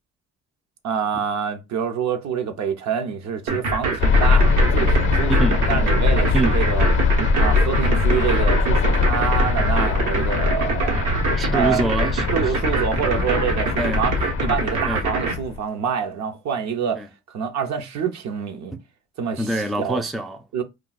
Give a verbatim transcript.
啊、比如说住这个北辰，你是其实房子挺大，住挺住挺，但是你为了去这个啊、和平区这个支持他的那有这个事务所，事务事务所或者说这个水房，你把你的大房子、舒服房子卖了，然后换一个可能二三十平米这么小，对，老破小，